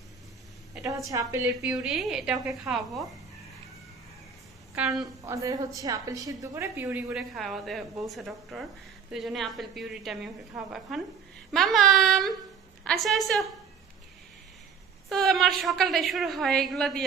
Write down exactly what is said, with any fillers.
এটা হচ্ছে আপেলের পিউরি, এটা ওকে খাওয়াবো, কারণ ওদের হচ্ছে আপেল সিদ্ধ করে পিউরি করে খাওয়াতে বলছে ডক্টর, তো এই জন্য আপেল পিউরিটা আমি ওকে খাওয়াবো এখন। মামাম আসো আসো। তো আমার সকালটাই শুরু হয় এগুলা দিয়ে।